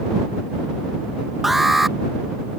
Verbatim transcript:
(no speech)